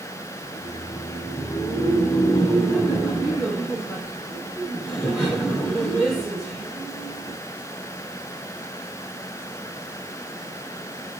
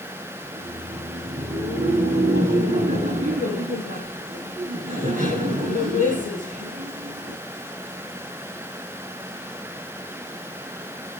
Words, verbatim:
(no speech)